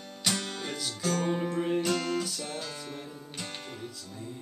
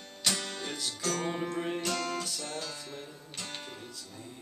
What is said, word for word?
It's gonna bring Southland to its knees.